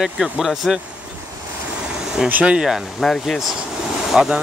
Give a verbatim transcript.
Gerek yok, burası şey yani merkez Adana.